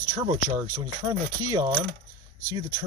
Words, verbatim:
It's turbocharged. So when you turn the key on, see the